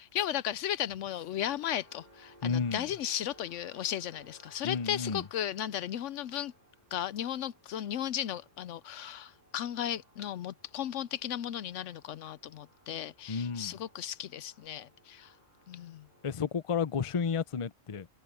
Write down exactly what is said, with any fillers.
要はだから全てのものを敬えと、あの、大事にしろという教えじゃないですか。それってすごく、なんだろう、日本の文化、日本の、その日本人の、あの、考えのも根本的なものになるのかなと思って、すごく好きですね。うん、え、そこから御朱印集めって